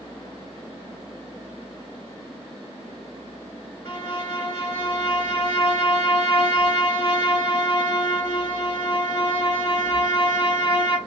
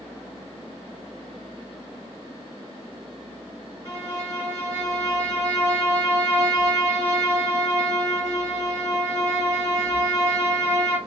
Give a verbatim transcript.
(no speech)